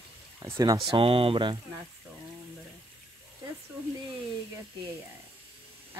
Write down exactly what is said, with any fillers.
Vai ser na sombra. Na sombra. Tinha as formigas que